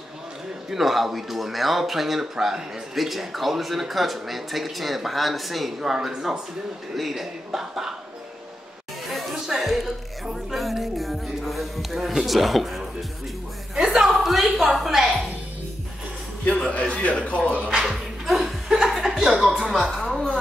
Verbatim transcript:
You know how we do it, man. I don't play in the pride, man. Big Jack, coldest in the country, man. Take a chance behind the scenes. You already know. Leave that. Bow, bow. It's on. It's on fleek or flat? Killer, hey, she had a call. You gotta go to my. I don't know.